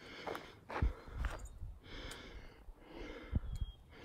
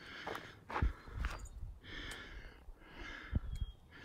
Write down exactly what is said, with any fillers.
(no speech)